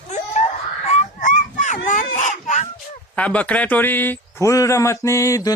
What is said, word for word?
આ બકરા ટોરી ફૂલ રમતની